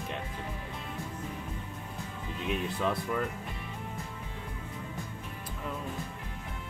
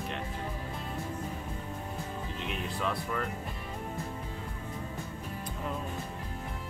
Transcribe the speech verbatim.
Gotcha. Did you get your sauce for it? Um,